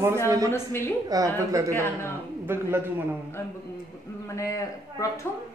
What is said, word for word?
মনুষ মিলি বিলকুল লাডু বনাও মানে প্রথম